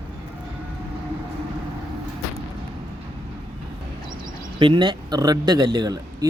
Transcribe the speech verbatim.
പിന്നെ റെഡ് കല്ലുകൾ. ഈ